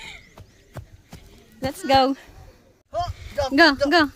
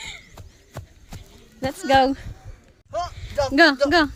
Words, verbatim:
Let's go. Go, go.